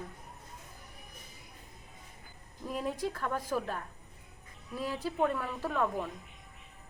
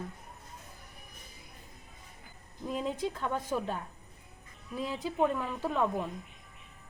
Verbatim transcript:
নিয়ে নিয়েছি খাবার সোডা, নিয়েছি পরিমাণ মতো লবণ,